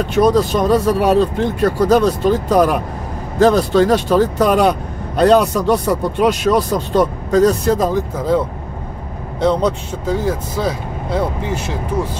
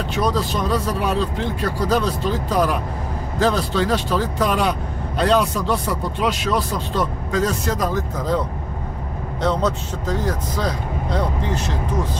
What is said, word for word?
Znači, ovdje su vam rezervari otprilike oko devetsto litara, devetsto i nešto litara, a ja sam do sad potrošio osamsto pedeset jedan litar, evo. Evo, moći ćete vidjeti sve, evo, piše tu